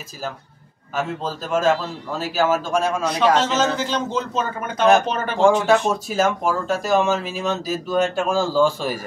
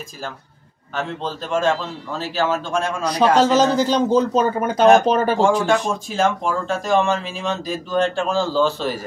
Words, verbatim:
ছিলাম আমি বলতে পারো এখন অনেকে আমার দোকানে এখন অনেকে আসে সকালবেলা তো দেখলাম গোল পরোটা মানে তাওয়া পরোটা পরোটা করছিলাম পরোটাতেও আমার মিনিমাম দেড় দু হাজার টাকা করে লস হয়ে যায়